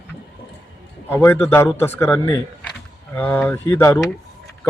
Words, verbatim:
अवैध दारू तस्करांनी ही दारू